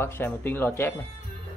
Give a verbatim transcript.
bác xem một tiếng lo chép này.